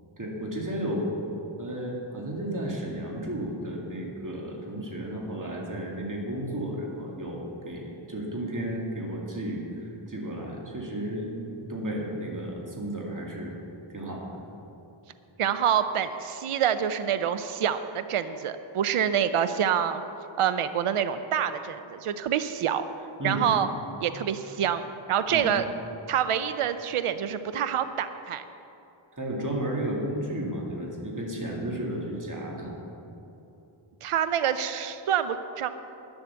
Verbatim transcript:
对，我之前有，呃，好像是在沈阳住的那个同学，他后来在那边工作，然后有给就是冬天给我寄寄过来，确实东北的那个松子儿还是挺好的。然后本溪的就是那种小的榛子，不是那个像呃美国的那种大的榛子，就特别小，然后也特别香。然后这个它唯一的缺点就是不太好打开。它有专门儿那个工具嘛，对吧？就跟钳子似的去夹它。它那个算不上